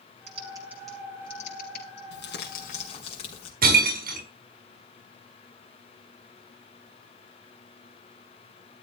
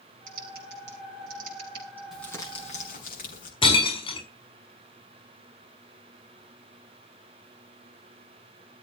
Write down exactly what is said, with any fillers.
(no speech)